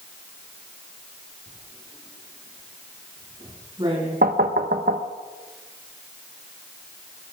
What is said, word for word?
Right.